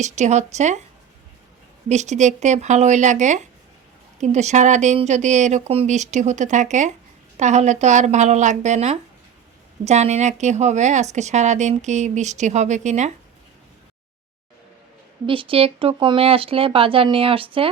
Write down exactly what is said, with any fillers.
বৃষ্টি হচ্ছে, বৃষ্টি দেখতে ভালোই লাগে, কিন্তু সারা দিন যদি এরকম বৃষ্টি হতে থাকে তাহলে তো আর ভালো লাগবে না। জানি না কি হবে, আজকে সারা দিন কি বৃষ্টি হবে কি না। বৃষ্টি একটু কমে আসলে বাজার নিয়ে আসছে।